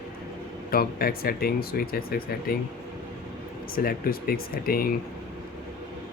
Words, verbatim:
talkback setting, switch S X setting, select to speak setting,